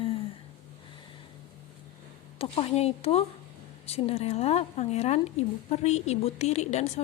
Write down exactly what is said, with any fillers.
Nah, tokohnya itu Cinderella, pangeran, ibu peri, ibu tiri, dan saudara